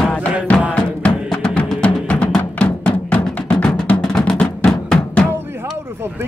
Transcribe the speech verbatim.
Al die houden van